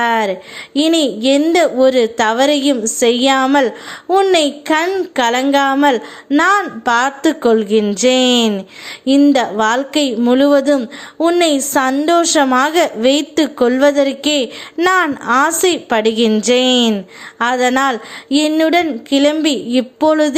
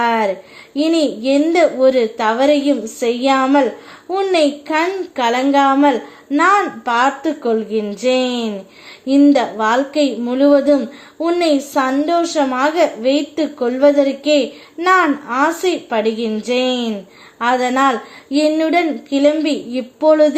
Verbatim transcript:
இனி எந்த ஒரு தவறையும் செய்யாமல் உன்னை கண் கலங்காமல் நான் பார்த்து கொள்கின்றேன். இந்த வாழ்க்கை முழுவதும் உன்னை சந்தோஷமாக வைத்து கொள்வதற்கே நான் ஆசைப்படுகின்றேன். அதனால் என்னுடன் கிளம்பி இப்பொழுது